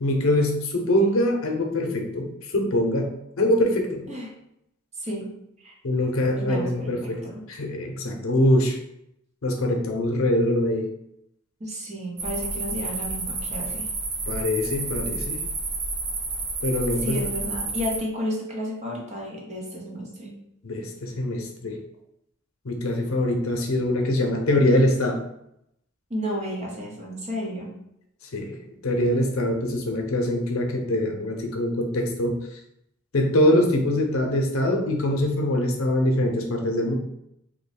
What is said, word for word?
Micro es suponga algo perfecto, suponga algo perfecto. Sí, Nunca hay digamos algo perfecto. perfecto. Exacto. Ush, nos conectamos re duro ahí. Sí, parece que nos dieran la misma clase. Parece, parece. Pero no, Sí, pues, es verdad. ¿Y a ti cuál es tu clase favorita de, de este semestre? de este semestre. Mi clase favorita ha sido una que se llama Teoría del Estado. No me digas eso, en serio. Sí, Teoría del Estado, pues es una clase en la que te da así como un contexto de todos los tipos de, ta- de Estado y cómo se formó el Estado en diferentes partes del mundo.